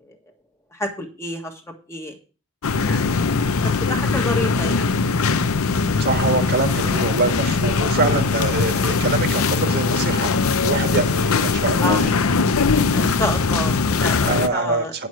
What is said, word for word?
هاكل إيه، هاشرب إيه، فبتبقى حاجة ظريفة يعني. صح هو كلام جميل والله مفهوم، وفعلًا آآ كلامِك يعتبر زي نصيحة الواحد يعمل كده إن شاء الله. آه، إن شاء الله، إن شاء الله، آآ آه. اتش